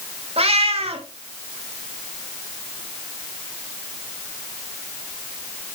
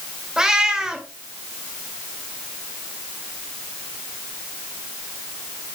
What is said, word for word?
(no speech)